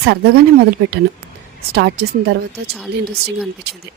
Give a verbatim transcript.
సరదాగానే మొదలుపెట్టాను. స్టార్ట్ చేసిన తర్వాత చాలా ఇంట్రెస్టింగ్గా అనిపించింది.